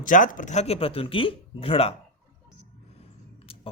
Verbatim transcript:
जात प्रथा के प्रति उनकी घृणा।